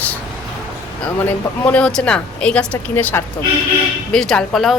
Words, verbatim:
মানে মনে হচ্ছে না এই গাছটা কিনে সার্থক। বেশ ডালপালাও